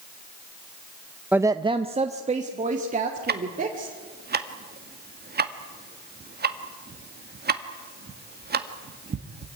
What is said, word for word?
Or that them subspace Boy Scouts can be fixed?